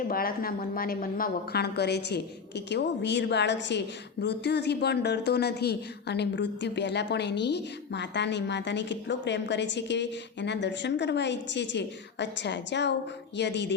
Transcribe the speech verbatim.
બાળકના મનમાં ને મનમાં વખાણ કરે છે કે કેવો વીર બાળક છે, મૃત્યુથી પણ ડરતો નથી અને મૃત્યુ પહેલાં પણ એની માતાને માતાને કેટલો પ્રેમ કરે છે કે એના દર્શન કરવા ઈચ્છે છે. અચ્છા જાઓ યદિ